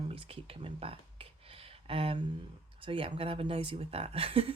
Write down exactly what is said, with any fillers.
memories keep coming back. Um, so yeah, I'm gonna have a nosy with that.